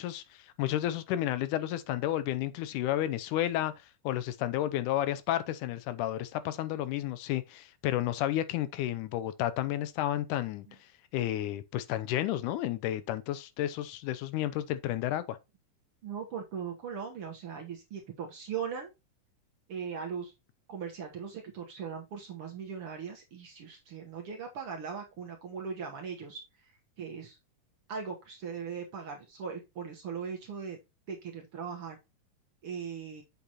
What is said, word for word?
muchos, muchos de esos criminales ya los están devolviendo inclusive a Venezuela o los están devolviendo a varias partes. En El Salvador está pasando lo mismo, sí, pero no sabía que en, que en Bogotá también estaban tan, eh, pues tan llenos, ¿no? En- de tantos de esos, de esos miembros del Tren de Aragua. No, por todo Colombia, o sea, y, es- y extorsionan eh, a los comerciantes, los extorsionan por sumas millonarias y si usted no llega a pagar la vacuna, como lo llaman ellos, que es algo que usted debe de pagar so- por el solo hecho de, de querer trabajar, eh,